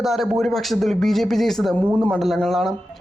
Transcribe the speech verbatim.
താര ഭൂരിപക്ഷത്തിൽ B J P ജയിച്ചത് മൂന്ന് മണ്ഡലങ്ങളിലാണ്.